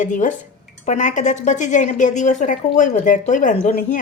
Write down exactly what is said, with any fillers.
દિવસ, પણ આ કદાચ બચી જાય ને બે દિવસ રાખવું હોય વધારે તોય વાંધો નહીં.